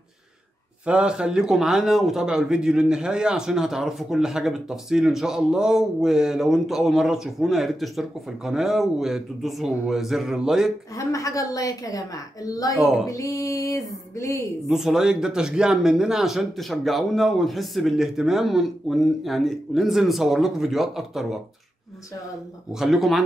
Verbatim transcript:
فخليكم معانا وتابعوا الفيديو للنهايه عشان هتعرفوا كل حاجه بالتفصيل ان شاء الله. ولو انتوا اول مره تشوفونا يا ريت تشتركوا في القناه وتدوسوا زر اللايك. اهم حاجه اللايك يا جماعه، اللايك أوه. بليز بليز دوسوا لايك، ده تشجيعا مننا عشان تشجعونا ونحس بالاهتمام ون... ون... يعني وننزل نصور لكم فيديوهات اكتر واكتر ان شاء الله. وخليكم معانا.